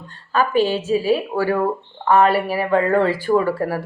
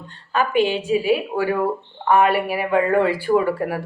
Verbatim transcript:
ആ പേജിൽ ഒരു ആളിങ്ങനെ വെള്ളം ഒഴിച്ചു കൊടുക്കുന്നത്